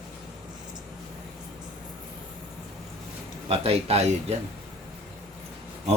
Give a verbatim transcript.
Patay tayo dyan.